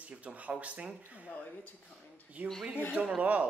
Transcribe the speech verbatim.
you've done hosting. Oh, no, you're too kind. You really have done it all.